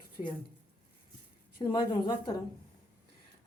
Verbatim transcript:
tutuyor yani. Şimdi maydanozu aktaralım.